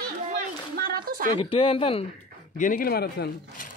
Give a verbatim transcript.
lima ratusan. Yang gede enten. Gini iki lima ratusan.